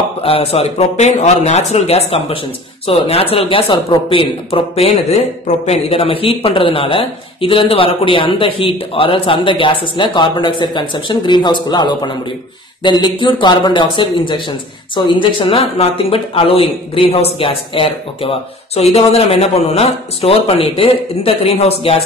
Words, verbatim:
uh, sorry propane or natural gas combustions. So natural gas or propane propane இது propane இத நம்ம heat பண்றதுனால இதுல இருந்து வரக்கூடிய அந்த ஹீட் or else அந்த gases-ல carbon dioxide consumption greenhouse குள்ள allow பண்ண முடியும். Then liquid carbon dioxide injections. So injection na nothing but allowing greenhouse gas air, okay va. So இத வந்து நம்ம என்ன பண்ணனும்னா ஸ்டோர் பண்ணிட்டு இந்த greenhouse gas